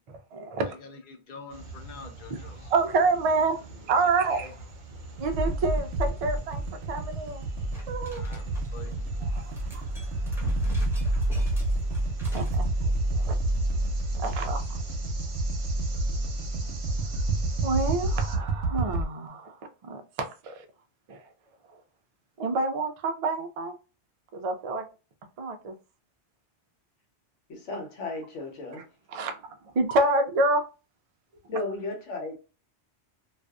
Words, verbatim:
I gotta get going for now, JoJo. Okay, man. All right. You do too. Take care. Thanks for coming in. Bye. That's awesome. Well, oh, let's see. Anybody want to talk about anything? Because I feel like I feel like this. You sound tired, JoJo. You tired, girl? No, you're tired.